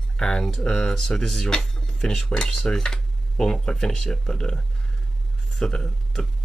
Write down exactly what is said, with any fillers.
and uh, so this is your finished wedge. So, well, not quite finished yet, but uh, for the, the